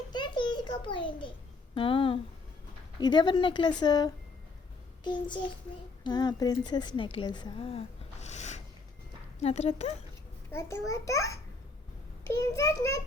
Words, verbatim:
తీసుకుపోయింది. ఇదెవరి necklace? Princess princess నెక్లెసా? ఆ తర్వాత princess